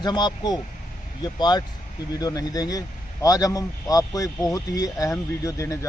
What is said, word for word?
हम आपको ये पार्ट्स की वीडियो नहीं देंगे। आज हम आपको एक बहुत ही अहम वीडियो देने जा